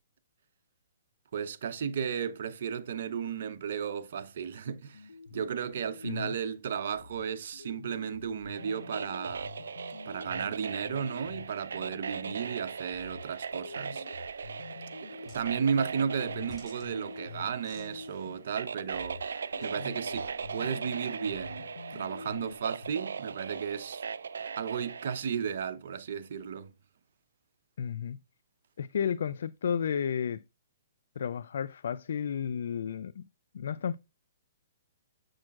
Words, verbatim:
Pues casi que prefiero tener un empleo fácil. Yo creo que al final Ujú. el trabajo es simplemente un medio para, para ganar dinero, ¿no? Y para poder vivir y hacer otras cosas. También me imagino que depende un poco de lo que ganes o tal, pero me parece que si puedes vivir bien trabajando fácil, me parece que es algo i- casi ideal, por así decirlo. Ujú. Es que el concepto de trabajar fácil no es tan